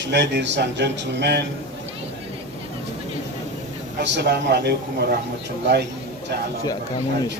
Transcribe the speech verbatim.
Ladies and gentlemen, Assalamu alaikum wa rahmatullahi ta'ala wa barakatuh.